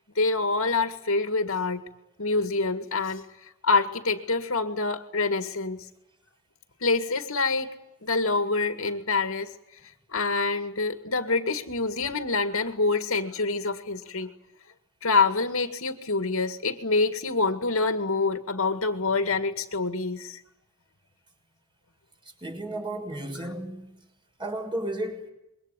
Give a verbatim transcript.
They all are filled with art, museums, and architecture from the Renaissance. Places like the Louvre in Paris and the British Museum in London hold centuries of history. Travel makes you curious, it makes you want to learn more about the world and its stories. Speaking about museum, I want to visit